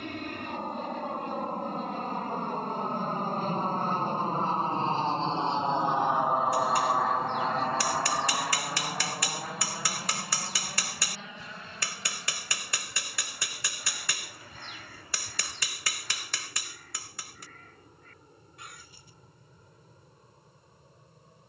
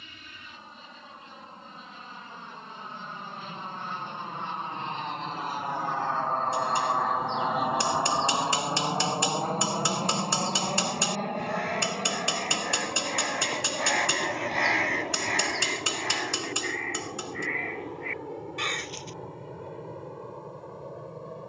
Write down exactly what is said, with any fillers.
(no speech)